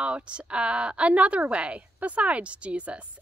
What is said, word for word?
out uh, another way besides Jesus.